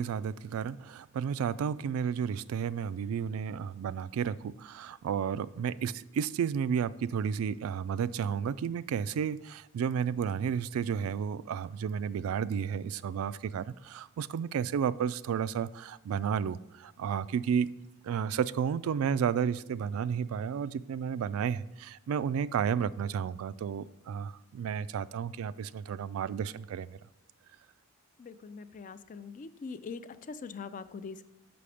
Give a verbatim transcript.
इस आदत के कारण, पर मैं चाहता हूँ कि मेरे जो रिश्ते हैं मैं अभी भी उन्हें अ, बना के रखूँ। और मैं इस इस चीज़ में भी आपकी थोड़ी-सी अ, मदद चाहूँगा कि मैं कैसे जो मैंने पुराने रिश्ते जो है वो अ, जो मैंने बिगाड़ दिए हैं इस स्वभाव के कारण, उसको मैं कैसे वापस थोड़ा-सा बना लूँ। अ, क्योंकि अ, सच कहूँ तो मैं ज़्यादा रिश्ते बना नहीं पाया, और जितने मैंने बनाए हैं, मैं उन्हें कायम रखना चाहूँगा। तो अ, मैं चाहता हूँ कि आप इसमें थोड़ा मार्गदर्शन करें मेरा। बिल्कुल, मैं प्रयास करूँगी कि एक अच्छा सुझाव आपको दे स